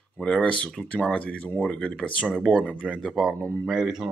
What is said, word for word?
come del resto tutti i malati di tumore che di persone buone ovviamente Paolo non meritano